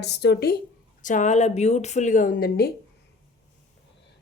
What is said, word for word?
తోటి చాలా బ్యూటిఫుల్గా ఉందండి.